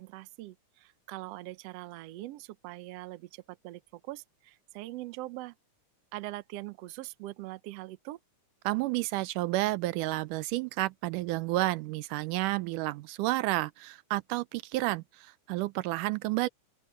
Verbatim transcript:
konsentrasi. Kalau ada cara lain supaya lebih cepat balik fokus, saya ingin coba. Ada latihan khusus buat melatih hal itu? Kamu bisa coba beri label singkat pada gangguan, misalnya bilang suara atau pikiran, lalu perlahan kembali.